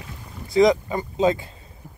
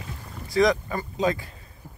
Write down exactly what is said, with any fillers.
See that? I'm like